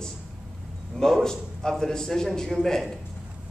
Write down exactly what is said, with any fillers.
Most of the decisions you make